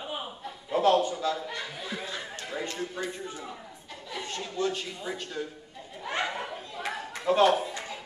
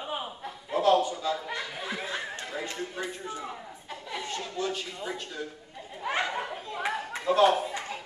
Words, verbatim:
Come on. Come on, somebody. Raised two preachers, and if she would, she'd preach too. Come on.